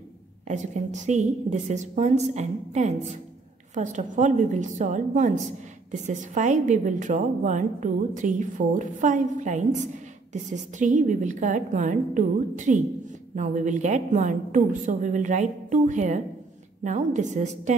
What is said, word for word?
As you can see, this is ones and tens. First of all, we will solve ones. This is five, we will draw one, two, three, four, five lines. This is three, we will cut one, two, three. Now we will get one, two. So we will write two here. Now this is ten.